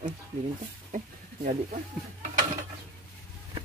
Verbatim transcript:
Eh, diminta. Eh, jadi kan.